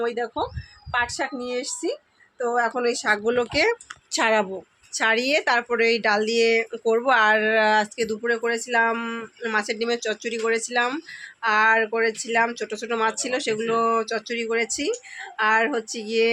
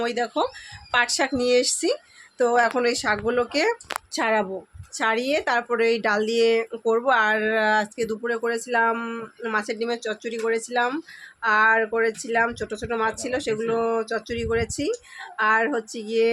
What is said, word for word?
ওই দেখো পাট শাক নিয়ে এসেছি, তো এখন ওই শাকগুলোকে ছাড়াবো, ছাড়িয়ে তারপরে ওই ডাল দিয়ে করব। আর আজকে দুপুরে করেছিলাম মাছের ডিমের চচ্চড়ি করেছিলাম, আর করেছিলাম ছোট ছোট মাছ ছিল সেগুলো চচ্চড়ি করেছি, আর হচ্ছে গিয়ে